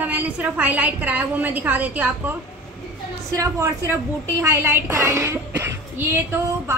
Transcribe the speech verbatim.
मैंने सिर्फ हाईलाइट कराया वो मैं दिखा देती हूँ आपको। सिर्फ और सिर्फ बूटी हाईलाइट कराई है। ये तो